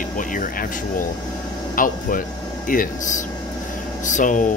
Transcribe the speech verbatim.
what your actual output is. So